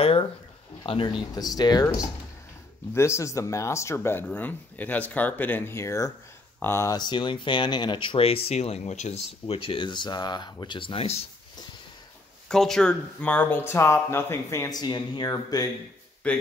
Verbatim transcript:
underneath the stairs. This is the master bedroom. It has carpet in here, uh, ceiling fan, and a tray ceiling, which is which is uh, which is nice. Cultured marble top, nothing fancy in here. Big